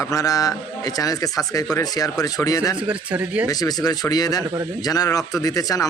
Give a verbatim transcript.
আপনারা এই চ্যানেলকে সাবস্ক্রাইব করে শেয়ার করে ছড়িয়ে দেন, বেশি বেশি করে ছড়িয়ে দেন। যারা রক্ত দিতে চান